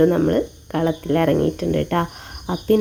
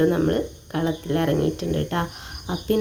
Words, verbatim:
നമ്മൾ കളത്തിൽ ഇറങ്ങിയിട്ടുണ്ട് കേട്ടോ. അപ്പം